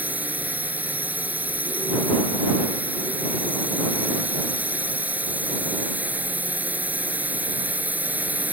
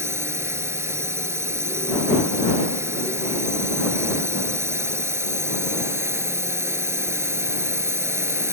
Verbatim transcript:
(no speech)